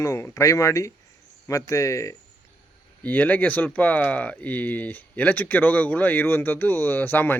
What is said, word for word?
Try ಮಾಡಿ. ಮತ್ತು ಈ ಎಲೆಗೆ ಸ್ವಲ್ಪ ಈ ಎಲೆ ಚುಕ್ಕೆ ರೋಗಗಳು ಇರುವಂಥದ್ದು ಸಾಮಾನ್ಯ.